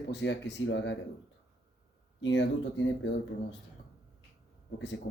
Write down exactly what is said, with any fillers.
posibilidad que sí lo haga de adulto. Y en el adulto tiene peor pronóstico, porque se